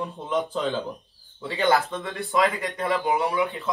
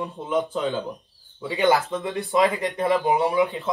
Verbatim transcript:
ষোল্লত ছয় ওলাব গতিকে লাষ্টত যদি ছয় থাকে তেতিয়াহ'লে বৰ্গমূলৰ শেষত